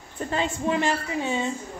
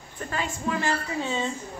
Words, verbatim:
It's a nice warm afternoon.